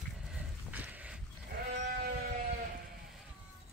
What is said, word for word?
(no speech)